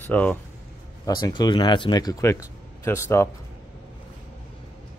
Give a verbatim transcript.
So, thus in conclusion, I had to make a quick pit stop.